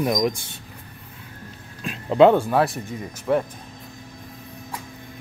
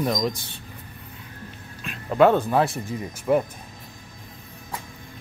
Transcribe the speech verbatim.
No, it's about as nice as you'd expect.